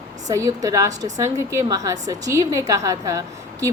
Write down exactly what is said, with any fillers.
संयुक्त राष्ट्र संघ के महासचिव ने कहा था कि